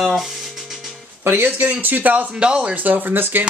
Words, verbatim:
But he is getting two thousand dollars though from this game.